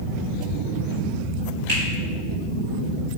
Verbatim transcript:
(no speech)